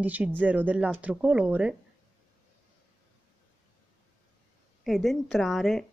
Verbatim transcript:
indici zero dell'altro colore ed entrare